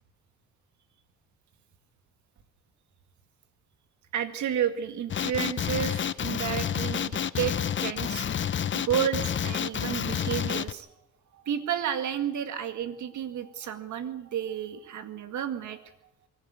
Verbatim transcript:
Absolutely influences indirectly dictate trends, goals, and even behaviors. People align their identity with someone they have never met,